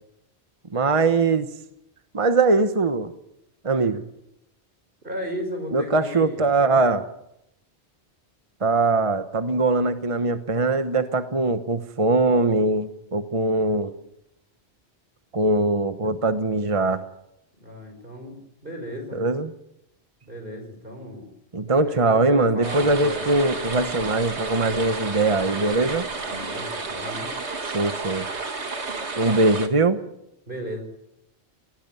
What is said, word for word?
Mas, mas é isso, amigo. É isso, eu vou Meu ter cachorro que. tá, tá, tá bingolando aqui na minha perna. Ele deve estar com, com fome ou com, com vontade de mijar. Ah, então, beleza. Beleza? Beleza, então. Então, tchau, hein, mano. Depois a gente conversa mais, a gente troca mais umas ideias aí, beleza? Valeu, tchau. Sim, sim. Um beijo, viu? Beleza.